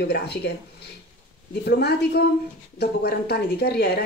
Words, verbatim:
biografiche. Diplomatico, dopo quaranta anni di carriera